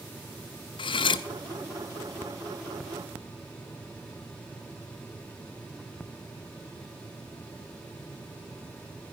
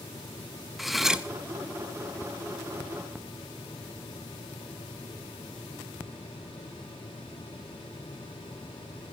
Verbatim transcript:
(no speech)